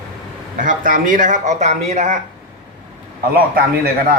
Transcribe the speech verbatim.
นะครับตามนี้นะครับเอาตามนี้นะฮะเอาลอกตามนี้เลยก็ได้